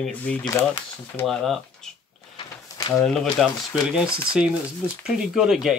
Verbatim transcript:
It redevelops, something like that. And another damp squid against a team that was pretty good at getting